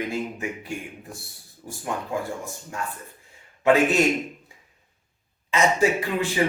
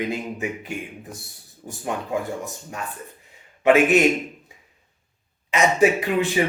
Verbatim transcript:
winning the game. This Usman Khawaja was massive. But again, at the crucial